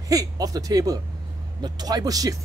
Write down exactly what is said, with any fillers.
head of the table, the tribal chief.